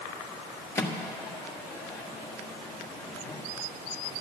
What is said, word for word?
(no speech)